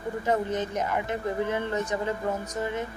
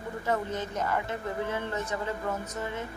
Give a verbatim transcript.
ফটোটা উলিয়াই দিলে। আৰ্টে পেভিলিয়ন লৈ যাবলৈ ব্ৰঞ্জৰে